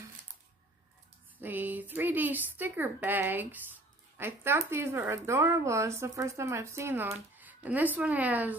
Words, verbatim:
the three D sticker bags. I thought these were adorable. It's the first time I've seen one. And this one has